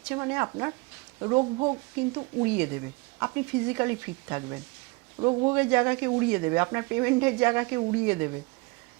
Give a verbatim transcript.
সে মানে আপনার রোগভোগ কিন্তু উড়িয়ে দেবে, আপনি ফিজিক্যালি ফিট থাকবেন, রোগভোগের জায়গাকে উড়িয়ে দেবে, আপনার পেমেন্টের জায়গাকে উড়িয়ে দেবে।